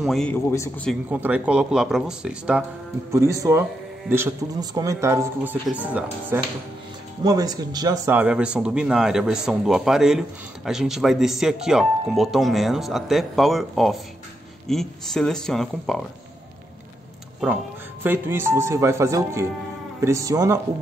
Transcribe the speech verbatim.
aí eu vou ver se eu consigo encontrar e coloco lá para vocês, tá? E por isso, ó, deixa tudo nos comentários o que você precisar, certo? Uma vez que a gente já sabe a versão do binário, a versão do aparelho, a gente vai descer aqui, ó, com o botão menos até Power Off e seleciona com Power. Pronto. Feito isso, você vai fazer o quê? Pressiona o